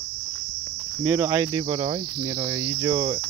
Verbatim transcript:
मेरो आइडीबाट है मेरो हिजो